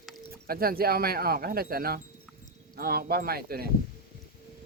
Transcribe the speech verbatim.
อาจารย์จะเอาไม้ออกให้เลยจ้ะเนาะออกบ้าไม้ตัวนี้